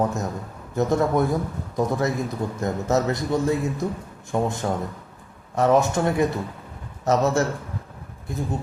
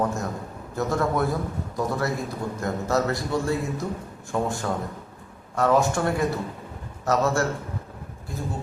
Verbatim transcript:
কমাতে হবে, যতটা প্রয়োজন ততটাই কিন্তু করতে হবে, তার বেশি করলেই কিন্তু সমস্যা হবে। আর অষ্টমে কেতু আপনাদের কিছু